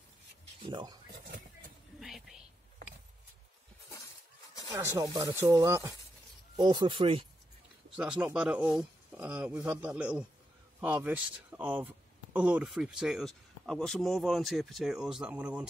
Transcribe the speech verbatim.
No. Maybe. That's not bad at all, that. All for free. So that's not bad at all. Uh, we've had that little harvest of a load of free potatoes. I've got some more volunteer potatoes that I'm going to go and